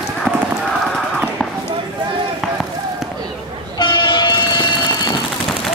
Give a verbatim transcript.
(no speech)